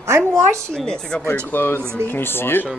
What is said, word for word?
I'm washing this. Take off all your clothes and can you see it?